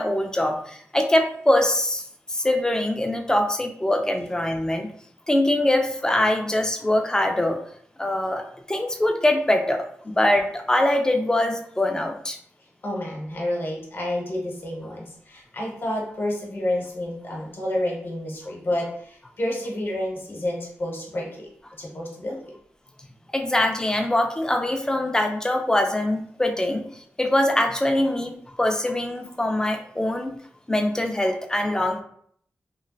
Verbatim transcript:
old job. I kept persevering in a toxic work environment, thinking if I just work harder, uh, things would get better. But all I did was burn out. Oh man, I relate. I did the same once. I thought perseverance meant uh, tolerating misery, but perseverance isn't supposed to break you, it's supposed to build you. Exactly, and walking away from that job wasn't quitting, it was actually me pursuing for my own mental health and long